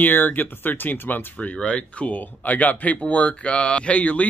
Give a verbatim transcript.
year, get the thirteenth month free, right? Cool. I got paperwork. Uh, hey, you're leaving.